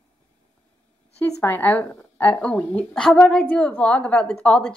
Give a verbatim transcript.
She's fine. I, I oh, you, how about I do a vlog about the, all the